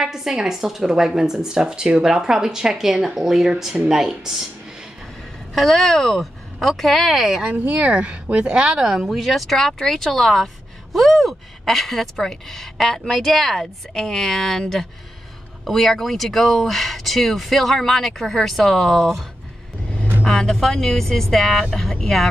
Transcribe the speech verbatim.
practicing, and I still have to go to Wegmans and stuff too, but I'll probably check in later tonight. Hello. Okay, I'm here with Adam. We just dropped Rachel off. Woo! That's bright. At my dad's, and we are going to go to Philharmonic rehearsal. Uh, the fun news is that, uh, yeah,